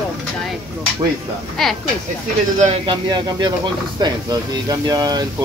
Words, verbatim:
Ecco. Questa? Eh, questa. E si vede che cambia, cambia la consistenza, si cambia il colore.